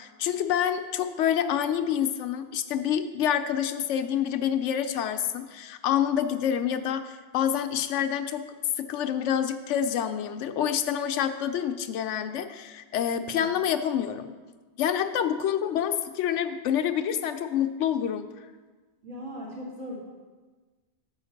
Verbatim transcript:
Çünkü ben çok böyle ani bir insanım. İşte bir bir arkadaşım, sevdiğim biri beni bir yere çağırsın, anında giderim ya da bazen işlerden çok sıkılırım, birazcık tez canlıyımdır. O işten o işe atladığım için genelde e, planlama yapamıyorum. Yani hatta bu konuda bana fikir öne- önerebilirsen çok mutlu olurum. Ya çok zor.